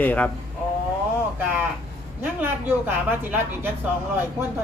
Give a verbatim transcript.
ครับอ๋อกะยังรับอยู่กะว่าสิรับอีกจักสองร้อยคน